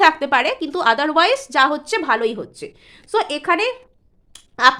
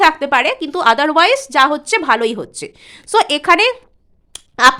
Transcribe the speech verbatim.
থাকতে পারে, কিন্তু আদারওয়াইজ যা হচ্ছে ভালোই হচ্ছে। সো এখানে আপনি